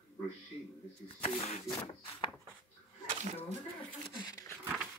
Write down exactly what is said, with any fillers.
Roisin is i C I Ds. Då var det här kanske.